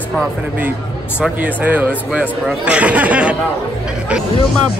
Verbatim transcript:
This spot finna be sucky as hell. It's west, bro. I'm out. Feel my